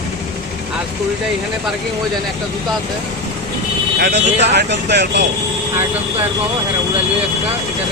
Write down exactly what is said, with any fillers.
আর স্কুটিটা এখানে পার্কিং হয়ে যায়, একটা জুতা আছে, একটা জুতা একটা জুতা এর পাও একটা জুতা এর পাও হ্যাঁ উড়াই লিয়ে একটা